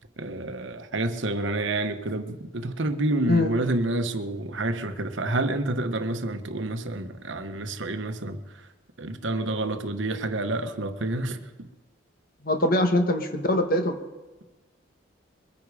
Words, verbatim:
آه، حاجات سيبرانية يعني وكده، بتخترق بيه موبايلات مم. الناس وحاجات شبه كده. فهل أنت تقدر مثلا تقول مثلا عن إسرائيل مثلا اللي بتعمله ده غلط ودي حاجة لا أخلاقية؟ هو طبيعي عشان انت مش في الدوله بتاعتهم.